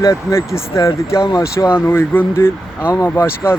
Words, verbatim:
etmek isterdik ama şu an uygun değil. Ama başka